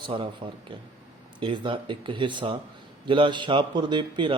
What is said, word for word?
ਸਾਰਾ ਫਰਕ ਹੈ। ਇਸ ਦਾ ਇੱਕ ਹਿੱਸਾ ਜ਼ਿਲ੍ਹਾ ਸ਼ਾਹਪੁਰ ਦੇ ਭੇਰਾ